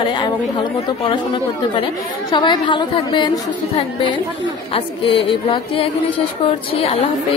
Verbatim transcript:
পারে এবং ভালো মতো পড়াশোনা করতে পারে। সবাই ভালো থাকবেন, সুস্থ থাকবেন। আজকে এই ব্লগটি এখানে শেষ করছি। আল্লাহ হাফেজ।